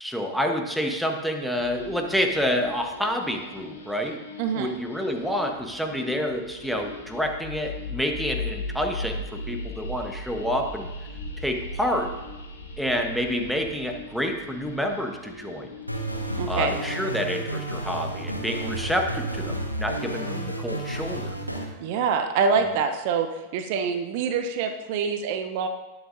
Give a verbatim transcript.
So I would say something, uh, let's say it's a, a hobby group, right? What Mhm. you really want is somebody there that's, you know, directing it, making it enticing for people to want to show up and take part, and maybe making it great for new members to join, uh, that Okay. share that interest or hobby, and being receptive to them, not giving them the cold shoulder. Yeah, I like that. So you're saying leadership plays a large